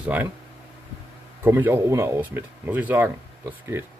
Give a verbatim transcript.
sein. Komme ich auch ohne aus mit, muss ich sagen. Das geht.